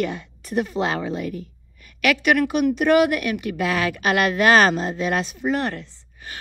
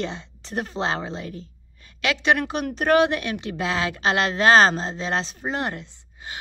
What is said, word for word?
to the flower lady. Héctor encontró the empty bag a la dama de las flores.